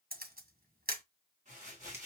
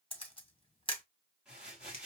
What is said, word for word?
(no speech)